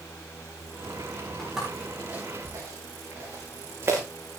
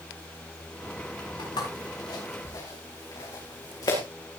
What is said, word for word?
(no speech)